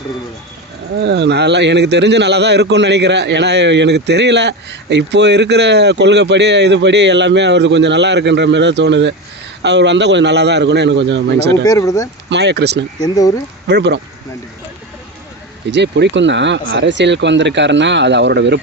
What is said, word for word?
நல்லா எனக்கு தெரிஞ்சு நல்லா தான் இருக்கும்னு நினைக்கிறேன். ஏன்னா எனக்கு தெரியல, இப்போது இருக்கிற கொள்கைப்படி இதுபடி எல்லாமே அவருக்கு கொஞ்சம் நல்லா இருக்குன்ற மாதிரி தான் தோணுது. அவர் வந்தால் கொஞ்சம் நல்லா தான் இருக்கும்னு எனக்கு கொஞ்சம் மைண்ட் செட். பேர் மாயகிருஷ்ணன். எந்த ஊர்? விழுப்புரம். நன்றி. விஜய் பிடிக்கும் தான், அரசியலுக்கு வந்திருக்காருன்னா அது அவரோட விருப்பம்.